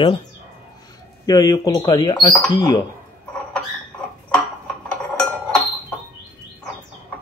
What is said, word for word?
E aí eu colocaria aqui, ó.